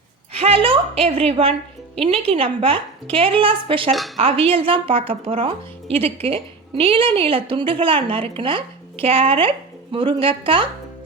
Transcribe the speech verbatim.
Hello everyone, இன்றைக்கி நம்ம Kerala special அவியல் தான் பார்க்க போகிறோம். இதுக்கு நீல நீல துண்டுகளாக நறுக்கின கேரட், முருங்கைக்காய்,